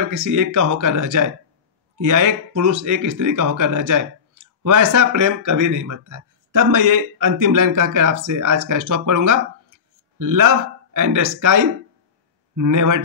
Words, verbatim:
किसी एक का होकर रह जाए या एक पुरुष एक स्त्री का होकर रह जाए, वैसा प्रेम कभी नहीं मरता है। तब मैं ये अंतिम लाइन कहकर आपसे आज का स्टॉप करूंगा। Love and sky never